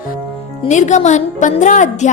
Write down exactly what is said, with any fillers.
निर्गमन पंधरा अध्याय